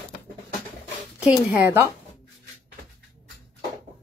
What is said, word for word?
كاين هذا